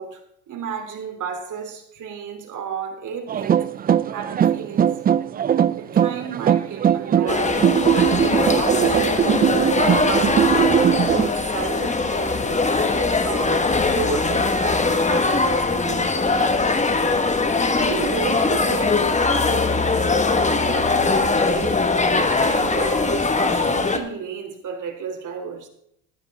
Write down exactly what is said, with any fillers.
Imagine buses, trains, or airplanes having feelings. A train might get annoyed if it gets lost, or a bus might feel excited when it reaches a destination. Imagine lanes for reckless drivers.